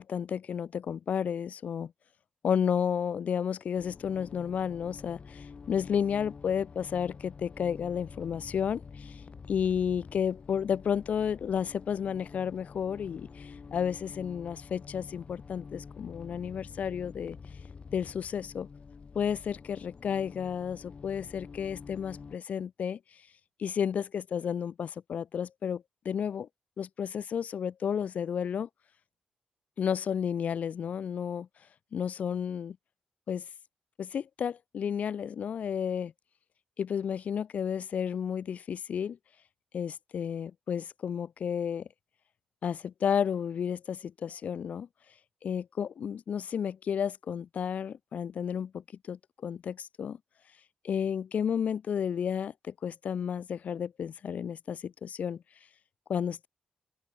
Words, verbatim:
importante que no te compares o o no, digamos, que digas: "Esto no es normal", ¿no? O sea, no es lineal, puede pasar que te caiga la información y que por de pronto la sepas manejar mejor y a veces en las fechas importantes como un aniversario de del suceso, puede ser que recaigas o puede ser que esté más presente y sientas que estás dando un paso para atrás, pero de nuevo, los procesos, sobre todo los de duelo, no son lineales, ¿no? No no son, pues pues sí, tal, lineales, ¿no? Eh, y pues me imagino que debe ser muy difícil, este, pues como que aceptar o vivir esta situación, ¿no? Eh, co mm, no sé si me quieras contar, para entender un poquito tu contexto, ¿en qué momento del día te cuesta más dejar de pensar en esta situación? Cuando est